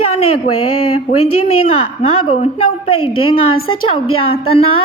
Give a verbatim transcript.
ရနဲ့ကွယ်ဝင်းကြီးမင်းကငါ့ကိုနှုတ်ပိတ်ဒင်္ဂါ၁၆ပြားတနာ